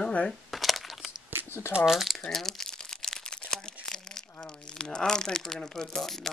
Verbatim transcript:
Okay. It's a tar, Trina. Tar, Trina. I don't even know. I don't think we're going to put the